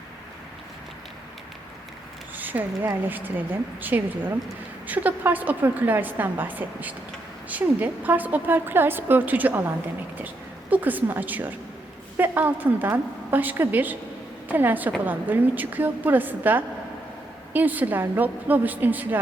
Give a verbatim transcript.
Şöyle yerleştirelim. Çeviriyorum. Şurada pars opercularis'ten bahsetmiştik. Şimdi pars opercularis örtücü alan demektir. Bu kısmı açıyorum. Ve altından başka bir telensop olan bölümü çıkıyor. Burası da insüler lob, lobus insüler